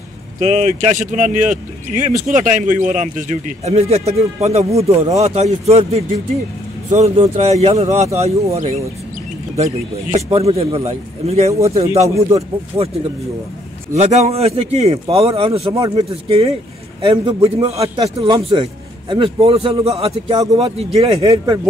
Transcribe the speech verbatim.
तो क्या Amish कूत time go your Amat duty Amish गए तकरीबन पंद्रह वह दह रात आई चोर दिन ड्यूटी चोरन दोन त्रा यल रात आई और दह परमिट अमिस लाई अमिस गए ओत दह वह दह पोस्टिंग योर लगान कहें पावर आन स्मार्ट मीटर कहें अम दोप बह दिम अत टेस्ट लम सत अमिस पोल लगा अत क्या गो गिरे हेर पे